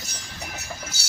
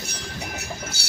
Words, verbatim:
(no speech)